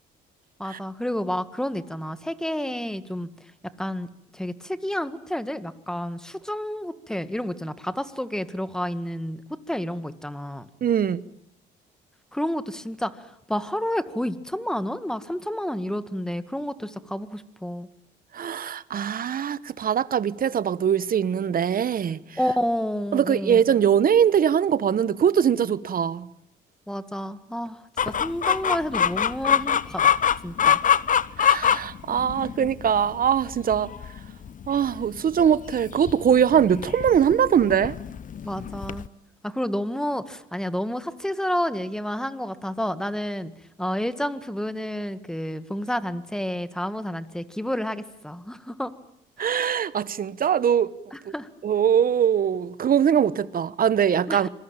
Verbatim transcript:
맞아. 그리고 막 그런 데 있잖아. 세계에 좀 약간 되게 특이한 호텔들? 약간 수중 호텔 이런 거 있잖아. 바닷속에 들어가 있는 호텔 이런 거 있잖아. 응. 그런 것도 진짜 막 하루에 거의 이천만 원? 막 삼천만 원 이러던데 그런 것도 진짜 가보고 싶어. 아, 그 바닷가 밑에서 막 놀 수 있는데. 어, 근데 그 어, 예전 연예인들이 하는 거 봤는데 그것도 진짜 좋다. 맞아. 아, 진짜 생각만 해도 너무 행복하다. 진짜. 아, 그니까. 아, 진짜. 아, 수중 호텔. 그것도 거의 한 몇 천만 원 한다던데? 맞아. 아, 그리고 너무, 아니야, 너무 사치스러운 얘기만 한 것 같아서 나는, 어, 일정 부분은 그 봉사단체, 자원봉사단체에 기부를 하겠어. 아, 진짜? 너, 오, 그건 생각 못 했다. 아, 근데 약간